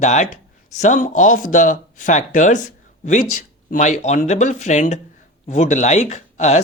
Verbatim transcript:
that some of the factors which my honorable friend would like us